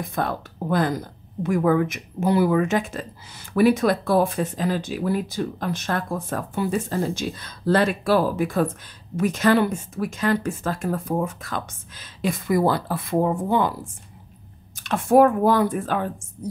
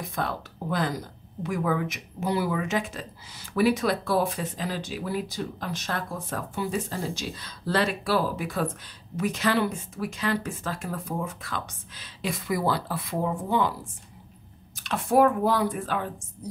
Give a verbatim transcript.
felt when we were when we were rejected. We need to let go of this energy. We need to unshackle ourselves from this energy. Let it go, because we cannot be, we can't be stuck in the Four of Cups if we want a Four of Wands. A Four of Wands is our